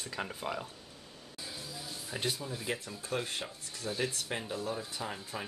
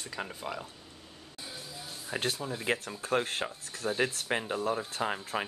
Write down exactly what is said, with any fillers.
the kind of file. I just wanted to get some close shots because I did spend a lot of time trying